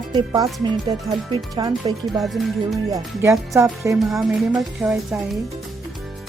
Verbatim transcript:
ते पाच मिनिटं थालीपीठ छानपैकी भाजून घेऊया। गॅसचा फ्लेम हा मिडियमच ठेवायचा आहे।